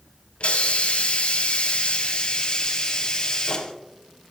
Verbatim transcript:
(no speech)